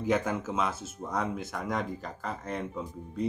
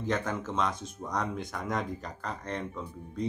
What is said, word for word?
kegiatan kemahasiswaan misalnya di K K N, pembimbing